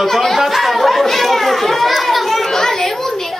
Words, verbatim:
Don't touch